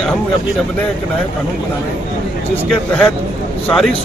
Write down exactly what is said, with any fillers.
हम अभी नए नए कानून बना रहे हैं जिसके तहत सारी